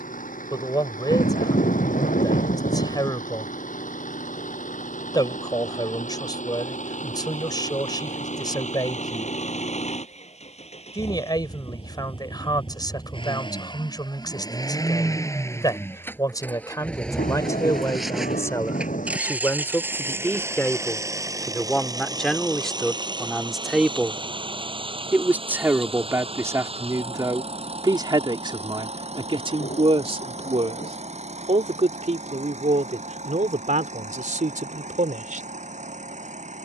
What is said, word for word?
But the one we're down is terrible. Don't call her untrustworthy until you're sure she has disobeyed you. Jeannie Avonlea found it hard to settle down to humdrum existence again. Then, wanting her candle to light her way down the cellar, she went up to the east gable, to the one that generally stood on Anne's table. It was terrible bed this afternoon though. These headaches of mine are getting worse and worse. All the good people are rewarded and all the bad ones are suitably punished.